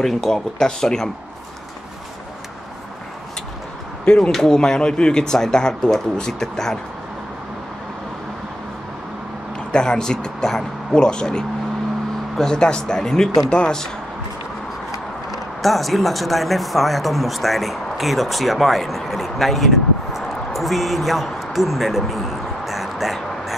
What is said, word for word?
rinkoon, kun tässä on ihan pirun kuuma ja noi pyykit sain tähän tuotua sitten tähän tähän sitten tähän ulos, eli kyllä se tästä, eli nyt on taas taas illaksi jotain leffaa ja tommosta, eli kiitoksia vain, eli näihin kuviin ja tunnelmiin täältä.